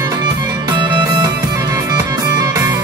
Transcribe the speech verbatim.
(no speech)